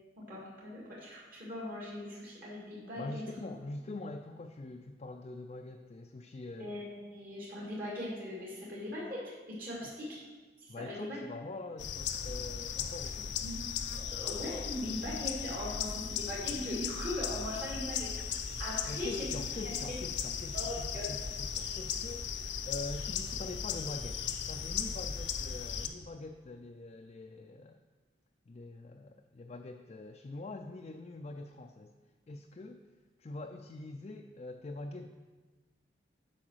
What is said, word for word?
On parle pas de quoi tu, tu vas manger des sushis avec des Bah baguettes. justement, justement, et pourquoi tu, tu parles de, de baguettes et sushis euh, Et je parle des baguettes, euh, mais ça s'appelle des baguettes. Des chopsticks, ça Bah les s'appelle des chops, bah baguettes. voilà, chops, euh, encore les chops. Euh, ouais, des baguettes. En français, c'est des baguettes, du coup, on mange pas les baguettes. Mais Après, j'ai question, question, question, question, question, question. Est-ce que euh, si si t'avais pas de baguette, si t'avais ni baguette, euh, ni baguette les, les, les, euh, les baguettes euh, chinoises, ni, les, ni une baguette française, est-ce que tu vas utiliser euh, tes baguettes